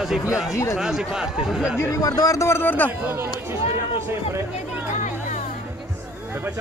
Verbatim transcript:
Frasi, frasi, frasi fatte. Guarda, guarda, guarda, guarda. Noi ci speriamo sempre.